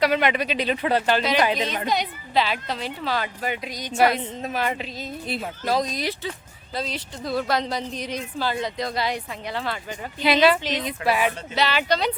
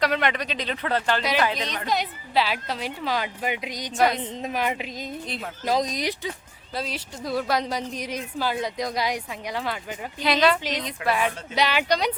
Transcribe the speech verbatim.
comment ಮಾಡಬೇಕು delete ಹೊಡತಾಳ guys bad comment ಮಾಡಬೇಡ್ರಿ ಚಂದ ಮಾಡ್ರಿ ಈಗ ನಾವು ಇಷ್ಟು ನಾವು ಇಷ್ಟು ದೂರ ಬಂದು ಬಂದು ರೀಲ್ಸ್ ಮಾಡ್ಲತ್ತೇವ ಗೈಸ್ ಹಂಗೆಲ್ಲ ಮಾಡಬೇಡ್ರಿ ಹೆಂಗ ಪ್ಲೀಸ್ ಬ್ಯಾಡ್ ಬ್ಯಾಡ್ ಕಮೆಂಟ್ಸ್